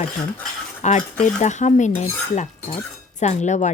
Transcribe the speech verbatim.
आठ ते दहा मिनिट्स लागतात चांगलं वाट